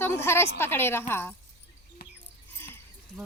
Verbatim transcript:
तुम घर पकड़े रहा।